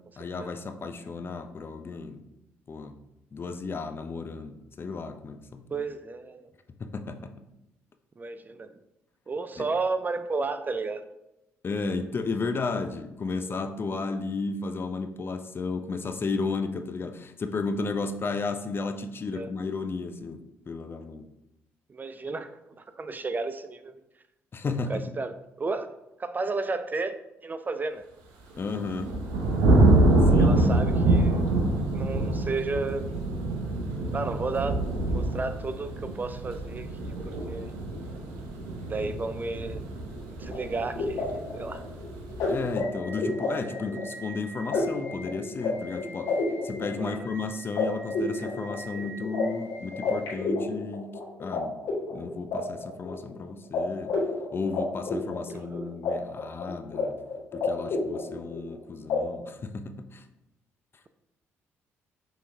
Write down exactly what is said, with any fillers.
Aí a vai se apaixonar por alguém, pô, duas I A namorando, sei lá como é que isso. Pois é, imagina. Ou só manipular, tá ligado? É, então, é verdade. Começar a atuar ali, fazer uma manipulação, começar a ser irônica, tá ligado? Você pergunta um negócio pra I A assim, dela te tira com É, uma ironia, assim, pela da mão. imagina quando chegar nesse nível. Ficar esperto. Ou capaz ela já ter e não fazer, né? Aham, Porque ela sim. sabe que não seja. Ah, não vou dar, mostrar tudo o que eu posso fazer aqui, porque daí vão me desligar aqui, sei lá. É, então, do tipo, é, tipo, esconder informação, poderia ser, tá ligado? Tipo, ó, você pede uma informação e ela considera essa informação muito, muito importante e, ah, não vou passar essa informação pra você, ou vou passar a informação errada, porque ela acha que você é um cuzão.